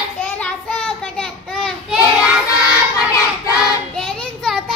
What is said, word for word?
तेरासौ अठहत्तर तेरासौ अठहत्तर